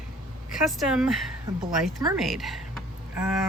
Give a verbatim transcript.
custom Blythe mermaid. Um,